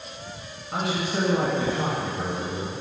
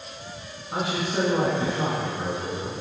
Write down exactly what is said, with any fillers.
I should so like to try, Rosalie.